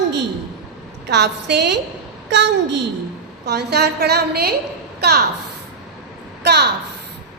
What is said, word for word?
कंगी, काफ से कंगी। कौन सा हर्फ पढ़ा हमने? काफ, काफ।